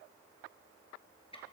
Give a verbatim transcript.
(no speech)